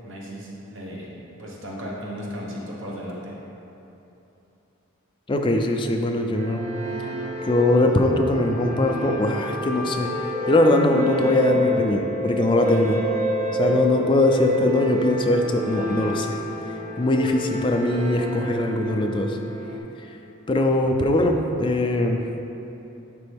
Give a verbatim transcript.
Macy's, eh, pues está un, ca- un escaloncito por delante. Ok, sí, sí, bueno, entiendo. Yo de pronto también comparto, bueno, es que no sé. Yo la verdad no, no te voy a dar mi opinión, porque no la tengo. O sea, no, no puedo decirte, no, yo pienso esto, no, no lo sé. Es muy difícil para mí escoger alguno de los dos. Pero, pero bueno, eh,